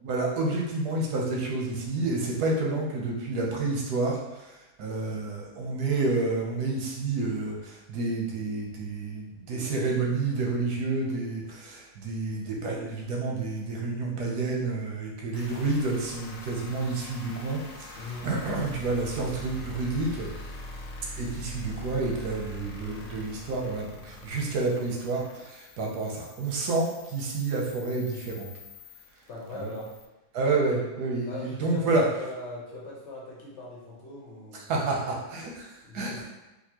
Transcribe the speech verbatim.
Voilà, objectivement, il se passe des choses ici, et c'est pas étonnant que depuis la préhistoire, euh, on ait, euh, on ait ici euh, des, des, des- des cérémonies, des religieux, des, des, des pa- évidemment des, des réunions païennes, euh, et que les druides sont quasiment issus du coin. Tu vois, la science druidique est issue du coin et de, de- de l'histoire dans la- jusqu'à la préhistoire par rapport à ça. On sent qu'ici la forêt est différente. C'est incroyable, hein. Ah ouais, ouais, oui, oui. Ah, Et donc j'espère que tu voilà. vas, tu vas pas te faire attaquer par des fantômes ou...